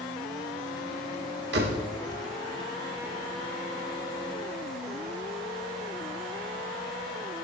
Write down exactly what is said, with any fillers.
(no speech)